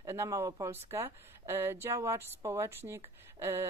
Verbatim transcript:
na Małopolskę, działacz, społecznik,